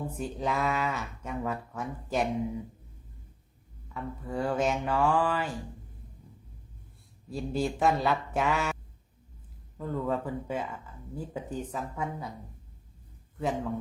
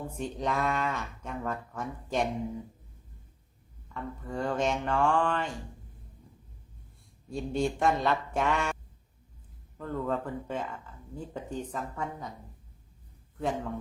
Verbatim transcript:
ศิลาจังหวัดขอนแก่นอำเภอแวงน้อยยินดีต้อนรับจ้าบ่รู้ว่าเพิ่นไปมีปฏิสัมพันธ์นั่นเพื่อนหม่อง